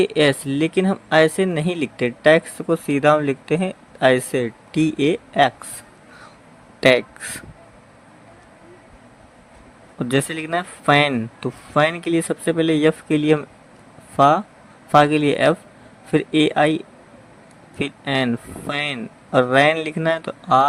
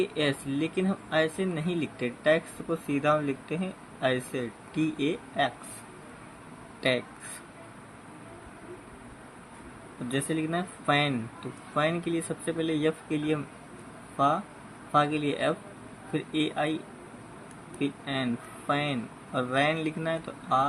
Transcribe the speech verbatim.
S, लेकिन हम ऐसे नहीं लिखते, टैक्स को सीधा हम लिखते हैं ऐसे, टी ए एक्स, टैक्स। और जैसे लिखना है फैन, तो फैन के लिए सबसे पहले एफ के लिए हम फा, फा के लिए एफ, फिर ए आई, फिर एन, फैन। और रैन लिखना है तो आ